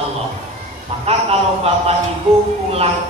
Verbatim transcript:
Maka kalau Bapak Ibu pulang